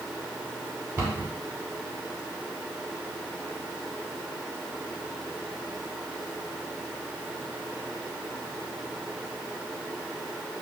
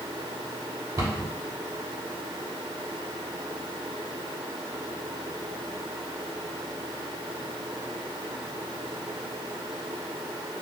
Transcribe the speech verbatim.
(no speech)